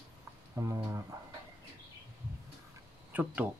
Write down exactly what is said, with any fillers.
あのちょっと